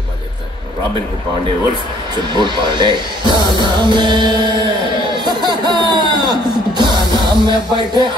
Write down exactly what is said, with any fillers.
Robin Hood Pandey Wolf should bowl Pandey. Gana mein, gana mein baithe